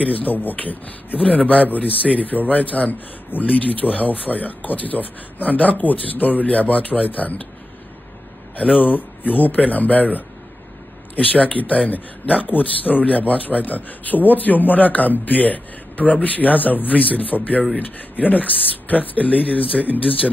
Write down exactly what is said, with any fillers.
it is not working. Even in the Bible, they said, if your right hand will lead you to hellfire, cut it off. Now, that quote is not really about right hand. Hello, you hope and barrel. That quote is not really about right hand. So what your mother can bear, probably she has a reason for bearing it. You don't expect a lady in this generation